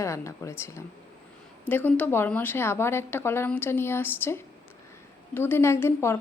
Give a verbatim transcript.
রান্না করেছিলাম। দেখুন তো বড়মশাই আবার একটা কলার মোচা নিয়ে আসছে। দুদিন একদিন পর